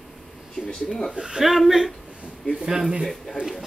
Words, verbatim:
示しているのが国会。フェアメフェアメ